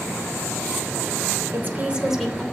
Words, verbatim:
Its peace must be